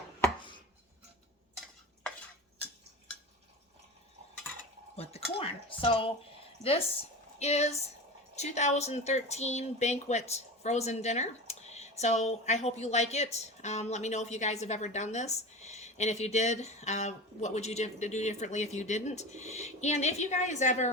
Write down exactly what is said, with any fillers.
with the corn. So this is two thousand thirteen Banquet Frozen Dinner. So I hope you like it. Um, let me know if you guys have ever done this. And if you did, uh, what would you do differently if you didn't? And if you guys ever